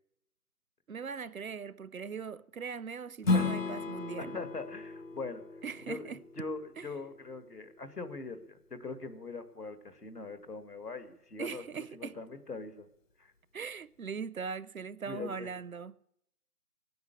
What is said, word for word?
Me van a creer porque les digo, créanme o si no, no hay paz mundial. Bueno, yo, yo, yo creo que ha sido muy divertido. Yo creo que me voy a ir a jugar al casino a ver cómo me va y si gano los cincuenta mil te aviso. Listo, Axel, estamos Cuídate. hablando.